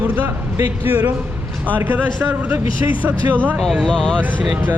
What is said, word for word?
Burada bekliyorum. Arkadaşlar burada bir şey satıyorlar. Allah, sinekler